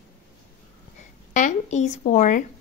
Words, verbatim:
M is for